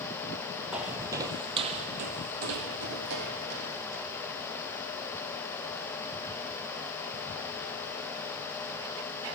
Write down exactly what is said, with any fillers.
(no speech)